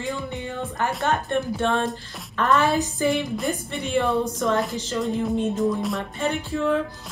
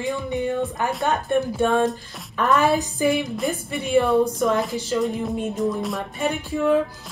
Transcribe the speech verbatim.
Real nails. I got them done. I saved this video so I can show you me doing my pedicure.